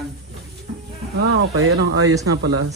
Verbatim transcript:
Ah, okay. Anong ayos nga pala.